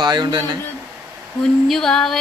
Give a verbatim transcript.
ആയോണ്ട് തന്നെ കുഞ്ഞു വാവ